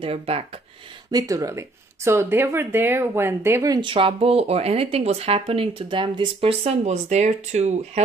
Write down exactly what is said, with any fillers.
their back, literally. So they were there when they were in trouble or anything was happening to them. This person was there to help